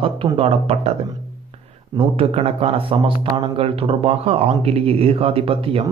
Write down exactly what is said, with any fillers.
துண்டாடப்பட்டது. நூற்றுக்கணக்கான சமஸ்தானங்கள் தொடர்பாக ஆங்கிலேய ஏகாதிபத்தியம்